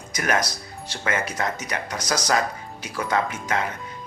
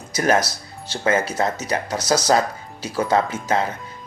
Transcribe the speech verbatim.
jelas supaya kita tidak tersesat di kota Blitar